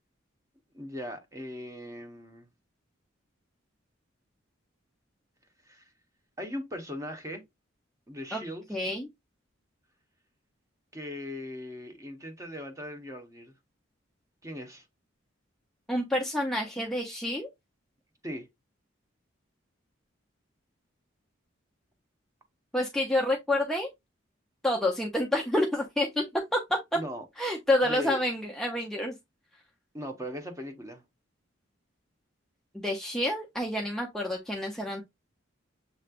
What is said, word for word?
Ya, em, hay un personaje de Ok. Shield que intenta levantar el Mjolnir. ¿Quién es? Un personaje de Shield. Sí, Pues que yo recuerde, todos intentaron hacerlo. no, Todos los de, Aven- Avengers. no, pero en esa película. De Shield, ay, ya ni me acuerdo quiénes eran.